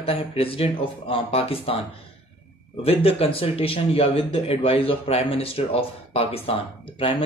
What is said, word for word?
है president of Pakistan with the consultation या with the advice of Prime Minister of Pakistan. The Prime